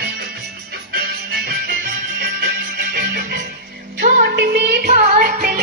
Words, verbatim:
छोटी सी बात